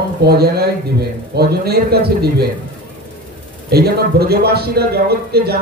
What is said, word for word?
ক জায়গায় দিবেন, কজনের কাছে দিবেন। এই জন্য ব্রজবাসীরা জগৎকে